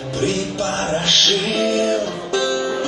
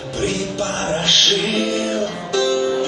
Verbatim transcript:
Припорошил